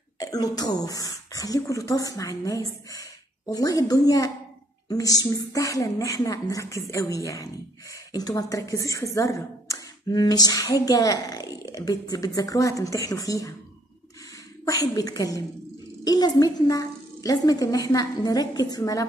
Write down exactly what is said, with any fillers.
لطاف، خليكوا لطاف مع الناس. والله الدنيا مش مستاهله ان احنا نركز قوي، يعني انتوا ما بتركزوش في الذره، مش حاجه بت بتذاكروها تمتحنوا فيها. واحد بيتكلم، ايه لازمتنا لازمه ان احنا نركز في ملامحه